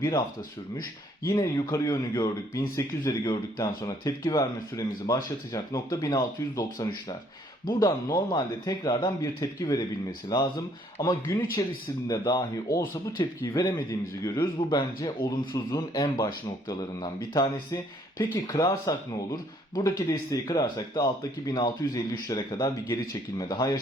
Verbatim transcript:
bir hafta sürmüş. Yine yukarı yönlü gördük. bin sekiz yüzleri gördükten sonra tepki verme süremizi başlatacak nokta bin altı yüz doksan üçler. Buradan normalde tekrardan bir tepki verebilmesi lazım. Ama gün içerisinde dahi olsa bu tepkiyi veremediğimizi görüyoruz. Bu bence olumsuzluğun en baş noktalarından bir tanesi. Peki kırarsak ne olur? Buradaki desteği kırarsak da alttaki bin altı yüz elli üçlere kadar bir geri çekilme daha yaşanır.